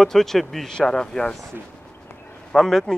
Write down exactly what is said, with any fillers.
تو چه بیشرفی هستی. من بهت میگم